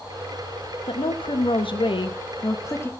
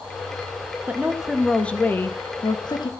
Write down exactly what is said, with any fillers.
but no primrose ray, nor clicket